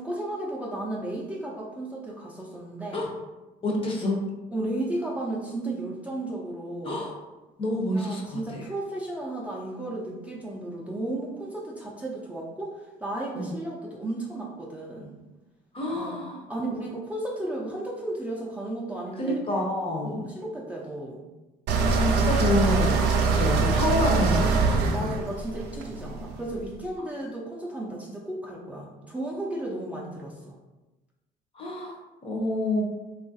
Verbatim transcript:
그 생각해보니까 나는 레이디 가가 콘서트 갔었었는데 어땠어? 어, 레이디 가가는 진짜 열정적으로 너무 멋있었을 것 같아. 진짜 프로페셔널하다 이거를 느낄 정도로 너무 콘서트 자체도 좋았고 라이브 실력도 엄청났거든. 아니 우리가 콘서트를 한두 푼 들여서 가는 것도 아니고 그러니까 너무 싫었겠다 너. 나 진짜 잊혀지지 않아. 그래서 위켄드도 콘서트 하면 나 진짜 꼭 갈 거야. 좋은 후기를 너무 많이 들었어. 어